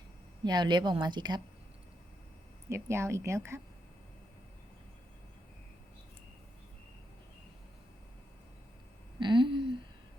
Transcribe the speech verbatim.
ยาวเล็บออกมาสิครับเล็บยาวอีกแล้วครับอืม